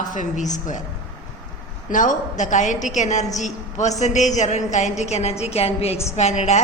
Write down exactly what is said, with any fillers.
half mv square. Now the kinetic energy, percentage error in kinetic energy can be expanded as